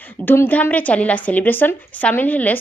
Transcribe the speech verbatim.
धूमधाम रे चलिला सेलिब्रेशन सामिल हेले